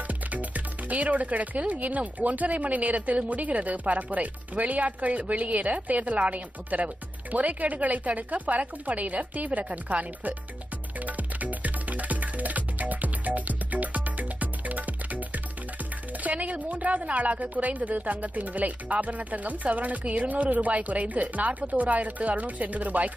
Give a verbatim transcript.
ஈரோடு கிழக்கில் இன்னும் ஒன்றரை மணி நேரத்தில் முடிகிறது பரப்புரை. வெளியாட்கள் வெளியேற தேர்தல் ஆணையம் உத்தரவு. முறைகேடுகளை தடுக்க பறக்கும் படையினர் தீவிர கண்காணிப்பு. சென்னையில் மூன்றாவது நாளாக குறைந்தது தங்கத்தின் விலை. ஆபரண தங்கம் சவரனுக்கு இருநூறு ரூபாய் குறைந்து நாற்பத்தோராயிரத்து அறுநூற்று எண்பது ரூபாய்